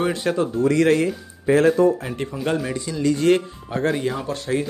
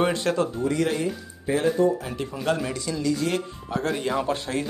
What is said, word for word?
से तो दूर ही रहिए। पहले तो एंटी फंगल मेडिसिन लीजिए। अगर यहाँ पर सही